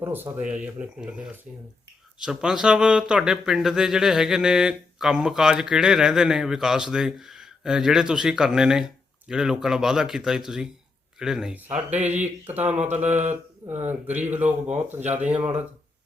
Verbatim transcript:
ਭਰੋਸਾ ਦਿਆ ਜੀ ਆਪਣੇ ਪਿੰਡ ਦੇ ਵਾਸੀਆਂ ਨੇ। ਸਰਪੰਚ ਸਾਹਿਬ, ਤੁਹਾਡੇ ਪਿੰਡ ਦੇ ਜਿਹੜੇ ਹੈਗੇ ਨੇ ਕੰਮ ਕਾਜ ਕਿਹੜੇ ਰਹਿੰਦੇ ਨੇ ਵਿਕਾਸ ਦੇ ਜਿਹੜੇ ਤੁਸੀਂ ਕਰਨੇ ਨੇ, ਜਿਹੜੇ ਲੋਕਾਂ ਨਾਲ ਵਾਅਦਾ ਕੀਤਾ ਜੀ ਤੁਸੀਂ, ਕਿਹੜੇ ਨਹੀਂ? ਸਾਡੇ ਜੀ ਇੱਕ ਤਾਂ ਮਤਲਬ ਗਰੀਬ ਲੋਕ ਬਹੁਤ ਜ਼ਿਆਦਾ ਹੈ ਮਾੜਾ